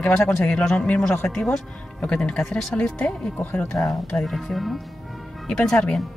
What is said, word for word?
que vas a conseguir los mismos objetivos, lo que tienes que hacer es salirte y coger otra, otra dirección, ¿no? Y pensar bien.